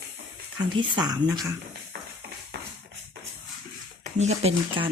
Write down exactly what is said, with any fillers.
ครั้งที่สามนะคะนี่ก็เป็นการ